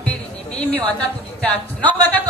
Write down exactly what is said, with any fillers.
Mbili ni mimi, watatu ni tatu. Naomba tatu